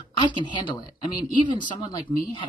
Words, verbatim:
I can handle it. I mean, even someone like me had